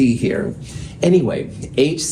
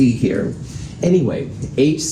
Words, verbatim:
here. Anyway, H